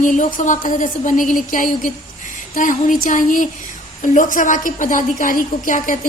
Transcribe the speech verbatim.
ये लोकसभा का सदस्य बनने के लिए क्या योग्यता होनी चाहिए, लोकसभा के पदाधिकारी को क्या कहते हैं।